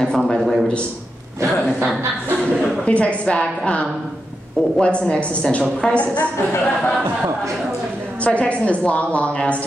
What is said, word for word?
My phone, by the way, we're just my phone. He texts back, um, what's an existential crisis? So I text him this long, long ass